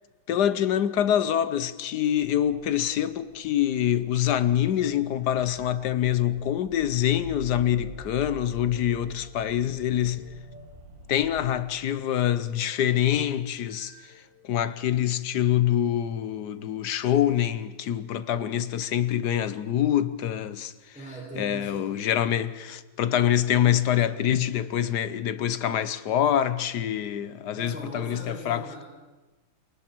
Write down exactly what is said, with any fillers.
Pela dinâmica das obras, que eu percebo que os animes, em comparação até mesmo com desenhos americanos ou de outros países, eles têm narrativas diferentes, com aquele estilo do, do shounen, que o protagonista sempre ganha as lutas. É, tem É, isso. o- geralmente, o protagonista tem uma história triste e depois, me- e depois fica mais forte. Às É vezes o famoso protagonista é fraco. herói.